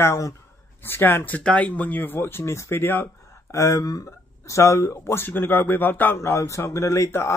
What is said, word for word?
down scan today when you're watching this video. Um, so what's it going to go with? I don't know. So I'm going to leave that up.